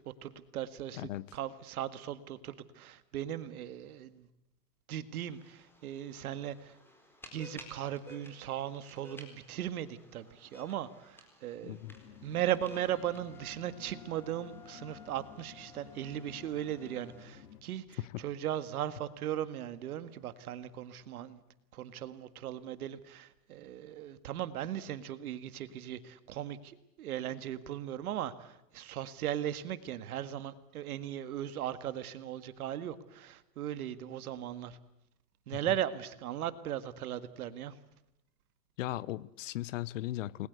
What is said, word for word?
oturduk dersler işte Evet. kav- sağda solda oturduk. Benim e, dediğim e, senle gezip Karabük'ün sağını solunu bitirmedik tabii ki ama e, Hı hı. merhaba merhabanın dışına çıkmadığım sınıfta altmış kişiden elli beşi öyledir yani. Ki çocuğa zarf atıyorum yani diyorum ki bak seninle konuşma konuşalım oturalım edelim. E, tamam ben de seni çok ilgi çekici, komik, eğlenceli bulmuyorum ama sosyalleşmek yani her zaman en iyi öz arkadaşın olacak hali yok. Öyleydi o zamanlar. Hı Neler hı. yapmıştık? Anlat biraz hatırladıklarını ya. Ya o şimdi sen söyleyince aklıma